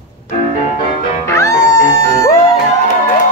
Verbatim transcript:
(no speech)